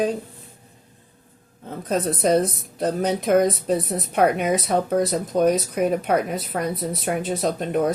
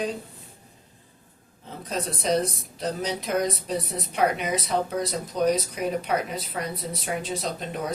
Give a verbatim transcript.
because um, it says the mentors, business partners, helpers, employees, creative partners, friends, and strangers open doors